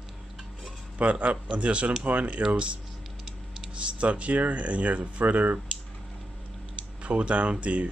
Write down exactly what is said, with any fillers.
But up until a certain point, it was stuck here, and you have to further pull down the